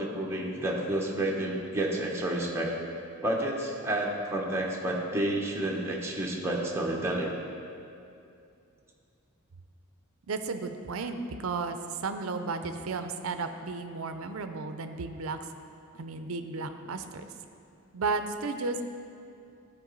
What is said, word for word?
moving that feels great gets extra respect. Budgets add context, but they shouldn't excuse bad storytelling. That's a good point because some low-budget films end up being more memorable than big blocks, I mean big blockbusters. But studios